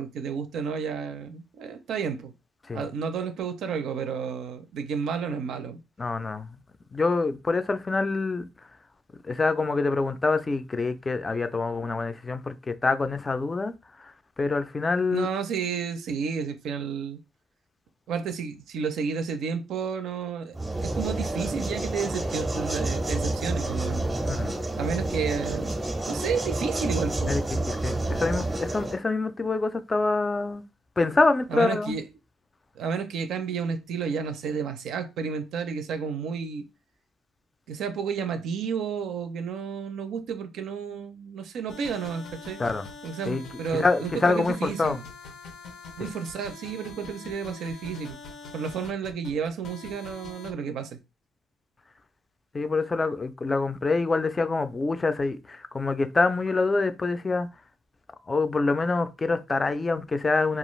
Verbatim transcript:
que te guste o no, ya eh, está bien, pues. Sí. A- No a todos les puede gustar algo, pero de que es malo no es malo. No, no. Yo por eso al final, o sea, como que te preguntaba si creí que había tomado como una buena decisión porque estaba con esa duda, pero al final, No, sí, sí, sí, al final. Aparte, si, si lo seguís hace tiempo, no. Es como difícil ya que te decepciones, te decepciones, como. mm, A menos que. No sé, es difícil igual, es po. difícil, sí. Eso mismo, eso, ese mismo tipo de cosas estaba... Pensaba A mientras... menos que. A menos que cambie ya un estilo, ya no sé, demasiado experimental y que sea como muy. Que sea poco llamativo o que no nos guste porque no. No sé, no pega, ¿no? ¿Cachai? Claro. O sea, Sí, qui- pero quizá, lo quizá encuentro algo muy muy forzado. difícil. Sí. Muy forzado, sí, pero encuentro que sería demasiado difícil. Por la forma en la que lleva su música, no, no creo que pase. Sí, por eso la, la compré. Igual decía como, pucha, sí, como que estaba muy en la duda. Después decía, o por lo menos quiero estar ahí, aunque sea una